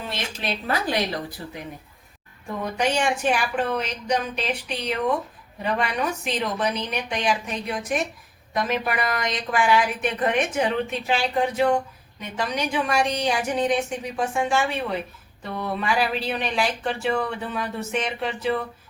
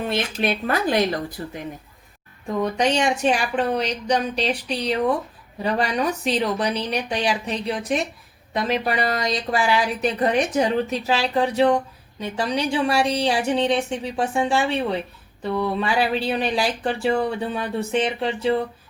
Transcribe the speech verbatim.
હું એક પ્લેટમાં લઈ લઉં છું તેને. તો તૈયાર છે આપણો એકદમ ટેસ્ટી એવો રવાનો શીરો બનીને તૈયાર થઈ ગયો છે. તમે પણ એકવાર આ રીતે ઘરે જરૂરથી ટ્રાય કરજો. ને તમને જો મારી આજની રેસીપી પસંદ આવી હોય તો મારા વિડીયોને લાઈક કરજો, વધુમાં વધુ શેર કરજો